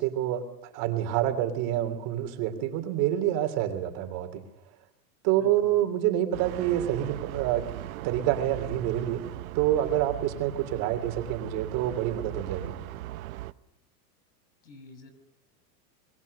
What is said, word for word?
रिश्ते को अननिहारा करती हैं उन उन उस व्यक्ति को, तो मेरे लिए असहज हो जाता है बहुत ही। तो मुझे नहीं पता कि ये सही अ, तरीका है या नहीं मेरे लिए, तो अगर आप इसमें कुछ राय दे सकें मुझे तो बड़ी मदद हो जाएगी। जी, ज़रूर।